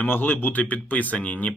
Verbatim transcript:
не могли бути підписані ні